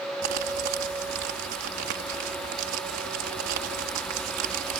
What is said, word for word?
(no speech)